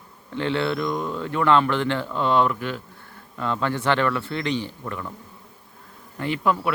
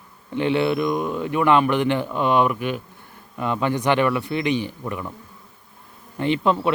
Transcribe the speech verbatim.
അല്ലെങ്കിൽ ഒരു ജൂൺ ആകുമ്പോഴത്തിന് അവർക്ക് പഞ്ചസാര വെള്ളം ഫീഡിങ് കൊടുക്കണം. ഇപ്പം